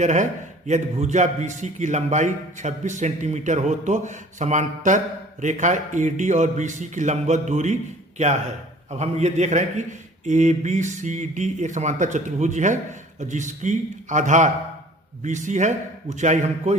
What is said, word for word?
है। यदि भुजा बीसी की लंबाई छब्बीस सेंटीमीटर हो तो समांतर रेखा एडी और बीसी की लंबवत दूरी क्या है। अब हम ये देख रहे हैं कि ए बी सी डी एक समांतर चतुर्भुज है जिसकी आधार बीसी है, ऊंचाई हमको